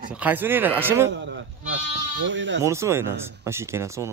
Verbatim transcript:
Qaysi o'yin emas? Ashimi? Monusimi emas? Mashika emas.